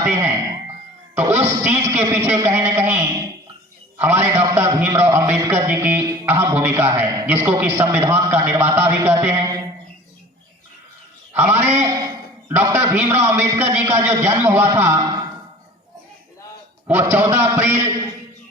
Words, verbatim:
हैं तो उस चीज के पीछे कहीं न कहीं हमारे डॉक्टर भीमराव अंबेडकर जी की अहम भूमिका है, जिसको कि संविधान का निर्माता भी कहते हैं। हमारे डॉक्टर भीमराव अंबेडकर जी का जो जन्म हुआ था वो चौदह अप्रैल